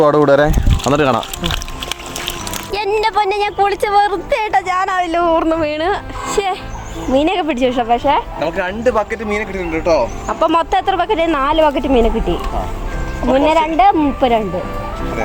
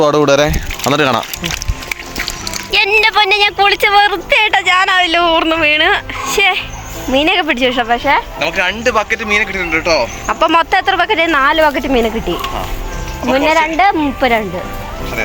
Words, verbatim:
കൂടെ എന്നിട്ട് കാണാം. എന്റെ പൊന്നെ ഞാൻ കുളിച്ച് വെറുതെയായിട്ടാ ഞാൻ അതിൽ ഊർന്ന് വീണ്. ശേ മീനൊക്കെ പിടിച്ചു പക്ഷെ പക്ഷെ നമുക്ക് രണ്ട് ബക്കറ്റ് മീനെ കിട്ടിയിട്ടുണ്ട് കേട്ടോ. അപ്പൊ മൊത്തം എത്ര ബക്കറ്റ്? നാല് ബക്കറ്റ് മീനെ കിട്ടി. മുന്നേ രണ്ട് മുപ്പ രണ്ട്